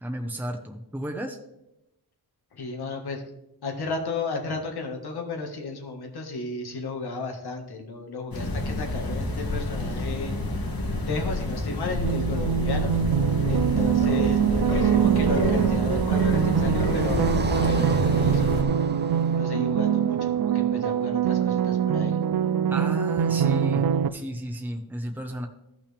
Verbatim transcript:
Ah, me gusta harto. ¿Tú juegas? Sí, mano, pues hace rato, hace rato que no lo toco, pero sí, en su momento sí, sí lo jugaba bastante. Lo, lo jugué hasta que sacaron este personaje Tejo, si no estoy mal, el, el colombiano. Entonces, pues como que lo alcancé a ver cuando recién salió, pero ahí lo dejé, no lo seguí, no lo seguí jugando mucho, como que empecé a jugar otras cositas por ahí. Ah, sí, sí, sí, sí. Ese personaje.